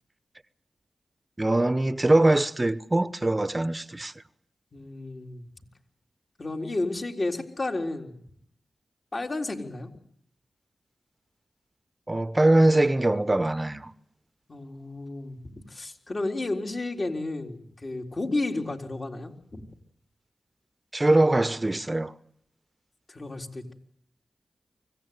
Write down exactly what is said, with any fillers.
면이 들어갈 수도 있고 들어가지 않을 수도 있어요. 음, 그럼 이 음식의 색깔은 빨간색인가요? 어, 빨간색인 경우가 많아요. 어, 그러면 이 음식에는 그 고기류가 들어가나요? 들어갈 수도 있어요. 들어갈 수도 있다.